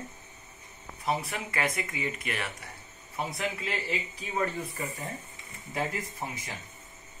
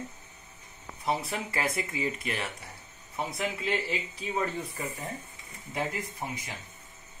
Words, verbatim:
Function कैसे create किया जाता है। फंक्शन के लिए एक कीवर्ड यूज करते हैं, दैट इज फंक्शन।